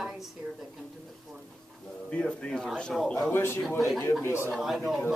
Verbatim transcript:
Guys here that can do it for me. B F Ds are simple. I wish he would have given me some. I know.